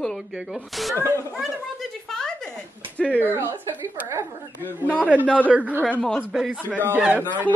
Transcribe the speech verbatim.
Little giggle. Where in the world did you find it? Dude. Girl, it took me forever. Not another grandma's basement gift.